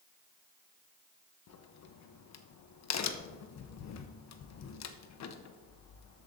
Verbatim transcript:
(no speech)